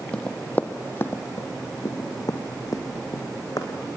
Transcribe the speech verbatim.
(no speech)